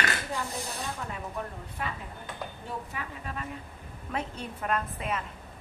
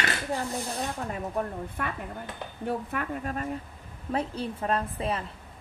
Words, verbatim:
Tiếp theo đây là các bác, con này một con Pháp này các bác, nhôm Pháp nha các bác nhé, make in France này.